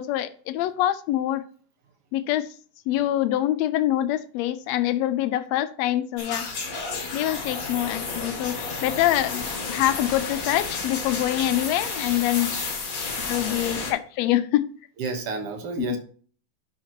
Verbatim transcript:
So it will cost more because you don't even know this place and it will be the first time. So yeah, they will take more actually. So better have a good research before going anywhere and then it will be set for you. Yes, and also yes,